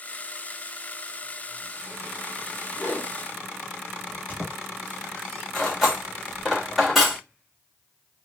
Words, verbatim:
(no speech)